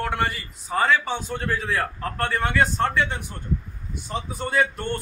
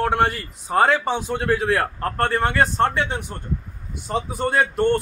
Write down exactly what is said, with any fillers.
जी सारे पाँच सौ च बेचते आ, आपां देवांगे साढ़े तीन सौ च, सत्त सौ दे दो